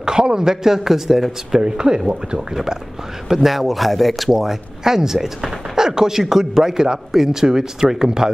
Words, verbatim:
column vector, because then it's very clear what we're talking about. But now we'll have x, y, and z. And of course you could break it up into its three components.